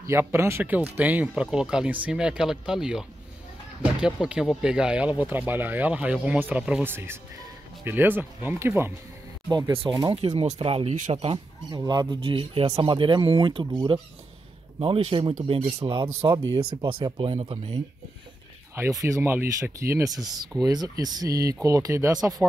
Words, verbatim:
E a prancha que eu tenho para colocar ali em cima é aquela que tá ali, ó. Daqui a pouquinho eu vou pegar ela, vou trabalhar ela, aí eu vou mostrar para vocês. Beleza? Vamos que vamos. Bom, pessoal, não quis mostrar a lixa, tá? O lado de... Essa madeira é muito dura. Não lixei muito bem desse lado, só desse, passei a plana também. Aí eu fiz uma lixa aqui nessas coisas e, e coloquei dessa forma.